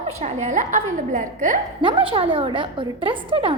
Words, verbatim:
நம்ம ஷாலியாவில் அவைலபிளாக இருக்குது. நம்ம ஷாலியாவோட ஒரு ட்ரஸ்டடான